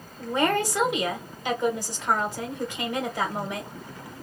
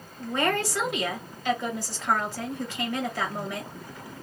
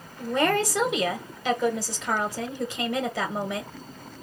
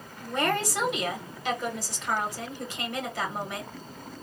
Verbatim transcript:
"Where is Sylvia?" echoed Missus Carleton, who came in at that moment.